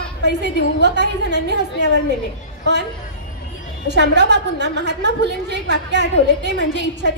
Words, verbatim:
पैसे देऊ व काही जणांनी हसण्यावर नेले. पण शामराव बापूंना महात्मा फुलेंचे एक वाक्य आठवले, ते म्हणजे इच्छा